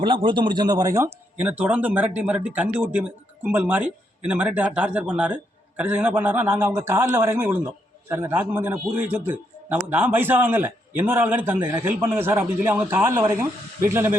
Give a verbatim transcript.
இப்போலாம் கொடுத்து முடிச்சிருந்த வரைக்கும் என்னை தொடர்ந்து மிரட்டி மிரட்டி கண்டி ஊட்டி கும்பல் மாதிரி என்னை மிரட்டி டார்ச்சர் பண்ணார். கடைசியில் என்ன பண்ணாருன்னா நாங்கள் அவங்க காலில் வரைக்குமே விழுந்தோம். சார் இந்த டாக்குமெண்ட் எனக்கு பூர்வீக சொத்து நான் நான் பைசா வாங்கலை, இன்னொரு ஆள் தந்தேன், எனக்கு ஹெல்ப் பண்ணுங்கள் சார் அப்படின்னு சொல்லி அவங்க காலில் வரைக்கும் வீட்டில்